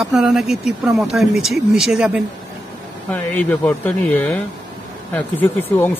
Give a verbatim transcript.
আপনারা নাকি তীব্র মতায় মিশে যাবেন, এই ব্যাপারটা নিয়ে কিছু কিছু অংশ